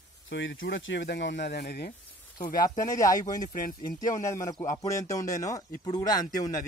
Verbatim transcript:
So ఇది చూడొచ్చు ఏ విధంగా ఉన్నది అనేది. సో వ్యాప్తి అనేది ఆగిపోయింది ఫ్రెండ్స్. ఇంతే ఉన్నది మనకు, అప్పుడు ఎంత ఉండేనో ఇప్పుడు కూడా అంతే ఉన్నది.